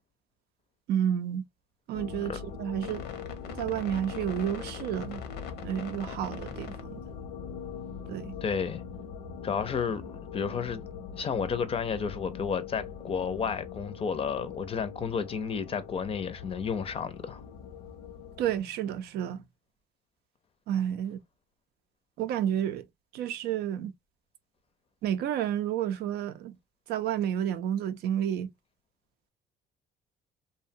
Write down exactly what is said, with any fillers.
嗯，我觉得其实还是在外面还是有优势的，对，有好的地方的，对，对，主要是比如说是像我这个专业，就是我比我在国外工作了，我这段工作经历在国内也是能用上的。对，是的，是的，哎，我感觉就是每个人如果说在外面有点工作经历，